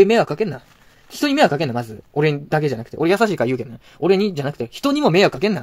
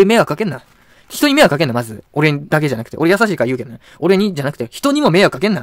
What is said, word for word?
迷惑かけんな。人に迷惑かけんな、まず。俺だけじゃなくて。俺優しいから言うけどね。俺にじゃなくて、人にも迷惑かけんな。